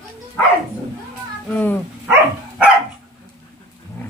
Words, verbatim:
Ừ.